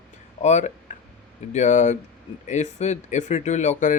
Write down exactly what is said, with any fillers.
or uh, if it, if it will occur